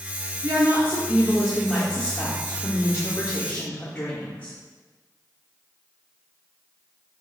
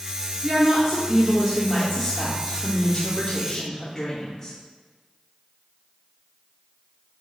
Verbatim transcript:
We are not so evil as we might suspect from the interpretation of dreams.